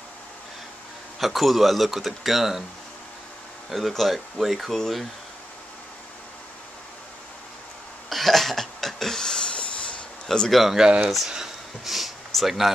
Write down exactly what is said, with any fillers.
How cool do I look with a gun? I look like way cooler. How's it going, guys? It's like nine